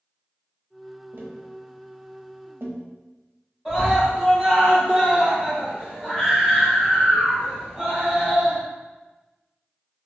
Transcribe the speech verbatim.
Astronauta!